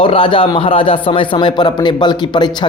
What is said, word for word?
और राजा महाराजा समय समय पर अपने बल की परीक्षा